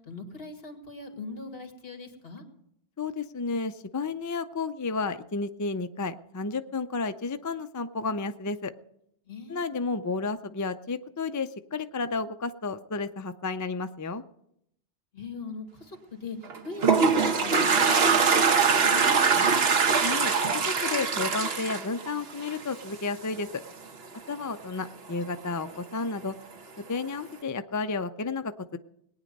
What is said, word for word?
どのくらい散歩や運動が必要ですか？そうですね。柴犬やコーギーはいちにちににかい、さんじゅっぷんからいちじかんの散歩が目安です。えー、室内でもボール遊びやチークトイでしっかり体を動かすとストレス発散になりますよ。えー、あの家族で無理なく散歩を続けるコツはありますか？はい。家族で当番制や分担を決めると続けやすいです。朝は大人、夕方はお子さんなど、予定に合わせて役割を分けるのがコツ